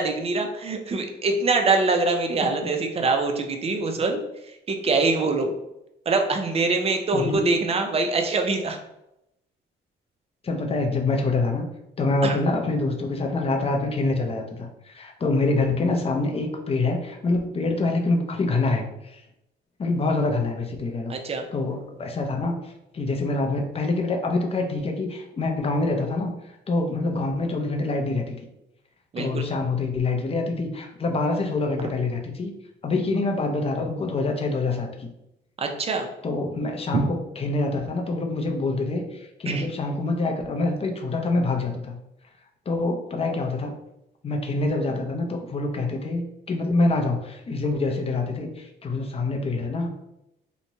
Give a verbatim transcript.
दिख नहीं रहा। इतना डर लग रहा, मेरी हालत ऐसी खराब हो चुकी थी उस वक़्त कि क्या ही बोलूँ। मतलब अंधेरे में एक तो उनको हम्म। देखना भाई अच्छा भी था। सब पता है, जब मैं छोटा था ना, तो मैं मतलब ना अपने दोस्तों के साथ ना रात रात में खेलने चला जाता था। तो मेरे घर के ना सामने एक पेड़ है, मतलब पेड़ तो है लेकिन काफी घना है, मतलब बहुत ज्यादा घना है बेसिकली कह लो। अच्छा, तो ऐसा था ना कि जैसे मैं रात में पहले के टाइम, अभी तो खैर ठीक है कि मैं गांव में रहता था ना, तो मतलब गांव में चौबीस घंटे लाइट नहीं रहती थी। तो बिल्कुल। शाम होते ही लाइट चली जाती थी, मतलब बारह से सोलह घंटे पहले रहती थी। अभी की नहीं, मैं बात बता रहा हूँ आपको, दो हजार छह दो हजार सात की। अच्छा, तो मैं शाम को खेलने जाता था ना, तो वो लोग मुझे बोलते थे कि मतलब शाम को मत जाया कर। मैं तो एक छोटा था, मैं भाग जाता था। तो पता है क्या होता था, मैं खेलने जब जाता था ना, तो वो लोग कहते थे कि मतलब मैं ना जाऊं, इसलिए मुझे ऐसे डराते थे कि वो जो सामने पेड़ है ना,